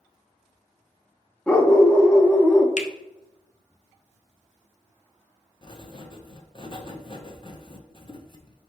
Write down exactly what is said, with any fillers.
(no speech)